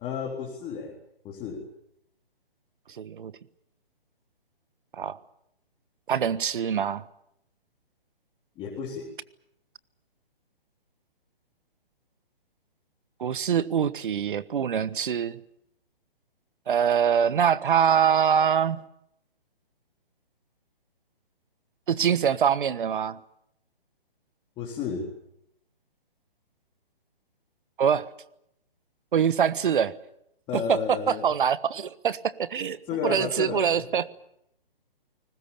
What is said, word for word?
呃，不是哎，不是，不是流体。好，它能吃吗？也不行。不是物体，也不能吃。呃，那它是精神方面的吗？不是。我我已经三次了，呃、好难哦。不能吃，不能喝。